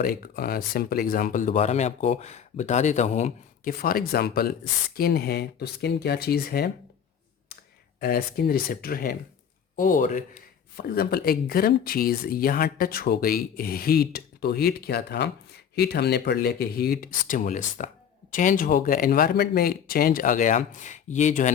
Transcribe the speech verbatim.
एक simple example दोबारा मैं आपको बता देता हूँ कि फॉर एग्जांपल स्किन है, तो स्किन क्या चीज़ है? स्किन रिसेप्टर है। और फॉर एग्जांपल एक गर्म चीज़ यहाँ टच हो गई, हीट, तो हीट क्या था? हीट हमने पढ़ लिया कि हीट स्टिमुलस था, चेंज हो गया, एनवायरनमेंट में चेंज आ गया, ये जो है